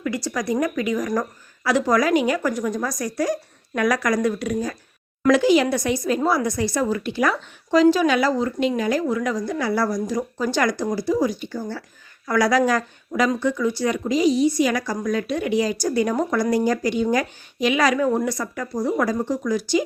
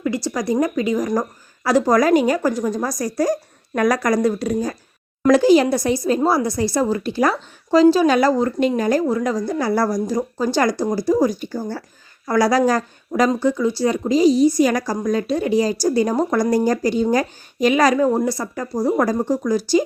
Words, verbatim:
பிடிச்சு பார்த்திங்கன்னா பிடி வரணும். அதுபோல் நீங்கள் கொஞ்சம் கொஞ்சமாக சேர்த்து நல்லா கலந்து விட்டுருங்க. நம்மளுக்கு எந்த சைஸ் வேணுமோ அந்த சைஸாக உருட்டிக்கலாம். கொஞ்சம் நல்லா உருட்டினீங்கனாலே உருண்டை வந்து நல்லா வந்துடும். கொஞ்சம் அழுத்தம் கொடுத்து உருட்டிக்கோங்க. அவ்வளோதாங்க. உடம்புக்கு குளிர்ச்சி தரக்கூடிய ஈஸியான கம்பு லட்டு ரெடி ஆகிடுச்சு. தினமும் குழந்தைங்க பெரியவங்க எல்லாருமே ஒன்று சாப்பிட்டா போதும், உடம்புக்கு குளிர்ச்சி.